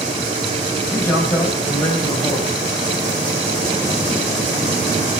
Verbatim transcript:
He jumped up and ran in the hole.